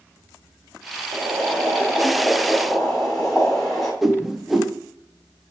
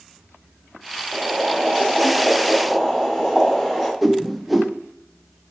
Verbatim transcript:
(no speech)